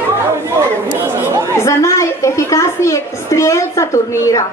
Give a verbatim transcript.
za najefikasnijeg strijelca turnira.